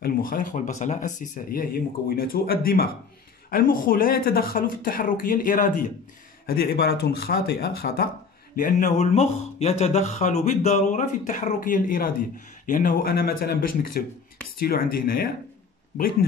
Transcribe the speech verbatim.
المخ والبصلة السيسائية هي مكونات الدماغ. المخ لا يتدخل في التحركية الإرادية. هذه عبارة خاطئة خطأ، لأنه المخ يتدخل بالضرورة في التحركية الإرادية. لأنه أنا مثلا باش نكتب ستيلو عندي هنايا، بغيت